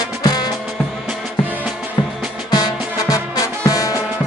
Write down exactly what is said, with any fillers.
(no speech)